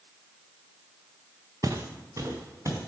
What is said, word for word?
(no speech)